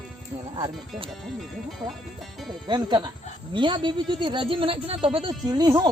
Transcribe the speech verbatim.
are मिट्टे कथा निया बीबी जुदी राजी मेना किना तबे तो चिली हो